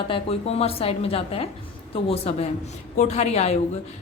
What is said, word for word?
जाता है, कोई कॉमर्स साइड में जाता है, तो वो सब है। कोठारी आयोग,